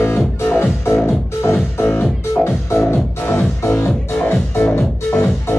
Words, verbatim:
(no speech)